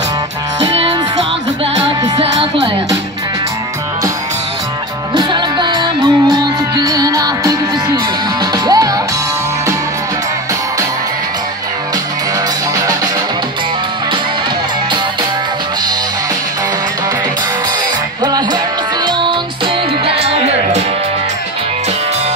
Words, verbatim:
Singing songs about the Southland and Miss Alabama once again. I think it's a sin. Yeah. Well, I heard